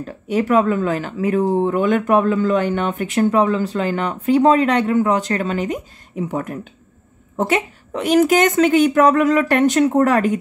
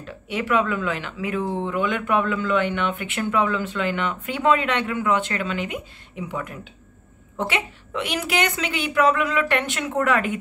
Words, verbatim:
ఏ ప్రాబ్లంలో అయినా, మీరు రోలర్ ప్రాబ్లంలో అయినా, ఫ్రిక్షన్ ప్రాబ్లమ్స్లో అయినా ఫ్రీ బాడీ డయాగ్రామ్ డ్రా చేయడం అనేది ఇంపార్టెంట్. ఓకే, ఇన్ కేస్ మీకు ఈ ప్రాబ్లంలో టెన్షన్ కూడా అడిగితే